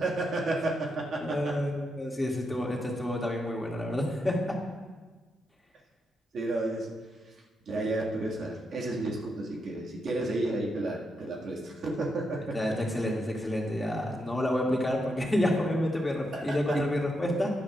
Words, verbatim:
Eh, sí, ese estuvo, este estuvo también muy bueno, la verdad. Sí, no, es- ya, ya, pero esa, ese es mi escudo, así que si quieres seguir ahí te la, te la presto. Está, está excelente, está excelente. Ya no la voy a aplicar porque ya obviamente me re- iré contra mi respuesta.